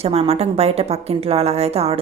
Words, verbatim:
మన మటన్ బయట పక్కింట్లో అలాగైతే ఆడు